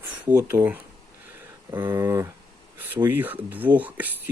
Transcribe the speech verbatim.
фото е, своїх двох стін.